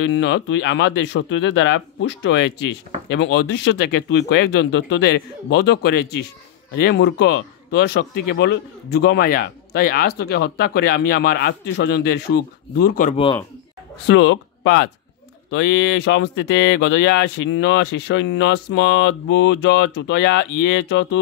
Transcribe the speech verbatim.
জন্য তুই আমাদের শত্রুদের দ্বারা পুষ্ট হয়েছিস এবং অদৃশ্য থেকে তুই কয়েকজন দৈত্যদের বধ করেছিস। রে মূর্খ, তোর শক্তি কেবল যুগমায়া, তাই আজ তোকে হত্যা করে আমি আমার আত্মীয় স্বজনদের সুখ দূর করব। শ্লোক পাঁচ। তৈ সংস্থিতে গদয়া শীর্ণ শিষ্যন্যস্মদ্ভুজ চ্যুতয়া ইয়ে চতু